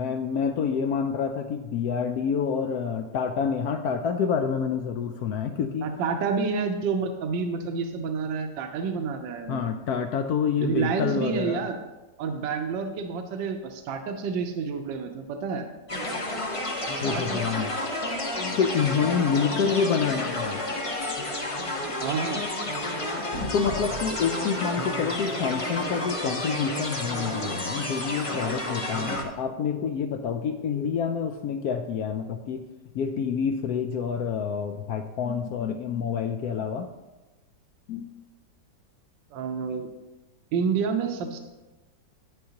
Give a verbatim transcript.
मैं मैं तो ये मान रहा था कि डी आर डी ओ और टाटा ने, हाँ टाटा के बारे में मैंने ज़रूर सुना है क्योंकि टाटा भी है जो मत, अभी मतलब ये सब बना रहा है, टाटा भी बना रहा है, हाँ टाटा तो ये रिलायंस व्हीकल भी है वगैरह। यार। और बैंगलोर के बहुत सारे स्टार्टअप्स है जो इसमें जुड़े हुए हैं, पता है। तो हाँ, तो इन्होंने मिलकर ये बनाया है। हाँ तो मतलब कि एक चीज़ मान के चलो कि सैमसंग का जो कंट्रीब्यूशन है जो ये प्रोडक्ट होता है, तो आप मेरे को ये बताओ कि इंडिया में उसने क्या किया है, मतलब कि ये टीवी फ्रिज और हेडफोन्स और मोबाइल के अलावा। अ, इंडिया में सबसे